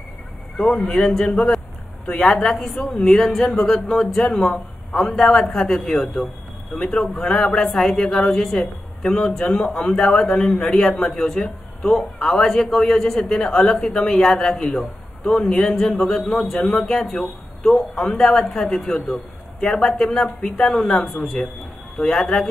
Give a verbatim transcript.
તો નિરંજન ભગત, તો યાદ રાખીશું નિરંજન ભગતનો જન્મ અમદાવાદ ખાતે થયો હતો। તો મિત્રો ઘણા આપણા સાહિત્યકારો જે છે તેમનો જન્મ અમદાવાદ અને નડિયાદમાં થયો છે। તો આવા જે કવિઓ જે છે તેને અલગથી તમે યાદ રાખી લો। તો નિરંજન ભગતનો જન્મ ક્યાં થયો? તો અમદાવાદ ખાતે થયો હતો। ત્યારબાદ તેમના પિતાનું નામ શું છે? તો યાદ રાખી